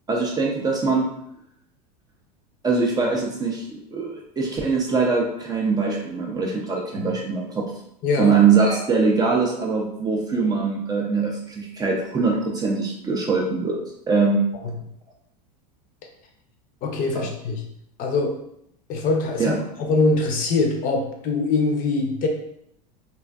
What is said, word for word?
Also ich denke, dass man, also ich weiß jetzt nicht, ich kenne jetzt leider kein Beispiel mehr, oder ich habe gerade kein Beispiel mehr im Kopf ja. von einem Satz, der legal ist, aber wofür man äh, in der Öffentlichkeit hundertprozentig gescholten wird. Ähm, okay, verstehe ich. Also ich wollte, es ja. hat auch nur interessiert, ob du irgendwie